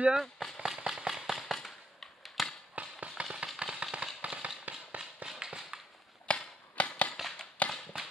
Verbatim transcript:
Bien.